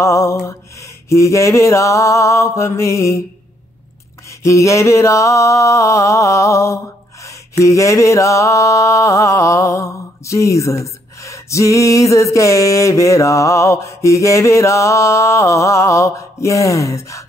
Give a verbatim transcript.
all. He gave it all for me. He gave it all. He gave it all. Jesus. Jesus gave it all. He gave it all. Yes.